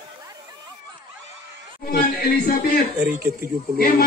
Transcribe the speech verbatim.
Elizabeth Enrique Tuyupolo.